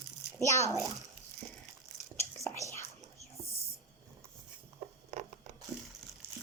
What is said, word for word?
Yağlıyor. Çok güzel yağlıyoruz.